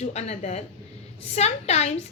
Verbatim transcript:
to another. Sometimes